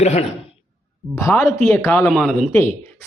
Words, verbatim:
ಗ್ರಹಣ ಭಾರತೀಯ ಕಾಲಮಾನದಂತೆ